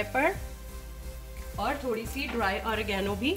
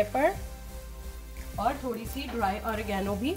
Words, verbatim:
paper और थोड़ी सी dry oregano भी